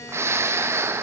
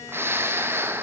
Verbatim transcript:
(no speech)